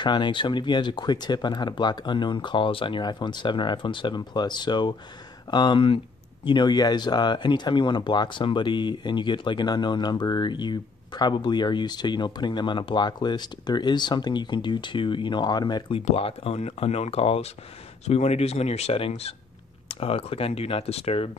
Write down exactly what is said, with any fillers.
So I'm going to give you guys a quick tip on how to block unknown calls on your iPhone seven or iPhone seven Plus. So, um, you know, you guys, uh, anytime you want to block somebody and you get like an unknown number, you probably are used to, you know, putting them on a block list. There is something you can do to, you know, automatically block un unknown calls. So what you want to do is go into your settings, uh, click on Do Not Disturb.